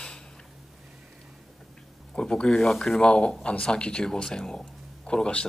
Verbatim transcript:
これ僕が車をあのさんきゅうきゅう号線を転がした